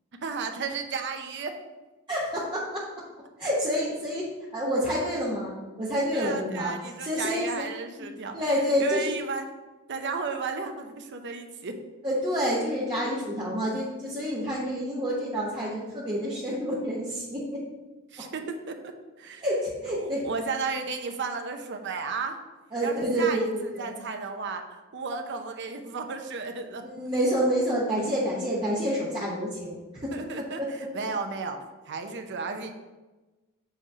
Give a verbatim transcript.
它是炸鱼。所以所以呃，我猜对了吗？我猜对了，对啊，对啊，吧？你的所以所以所以，炸鱼还是薯条？对对，因为一就是般大家会把两个说在一起。呃，对，就是炸鱼薯条嘛，就就所以你看这个英国这道菜就特别的深入人心。我对，相当于给你放了个水啊，呃，要是对对下一次再对对对。猜的话，我可不给你放水了。嗯，没错没错，感谢感谢感谢手下留情。没有没有，还是主要是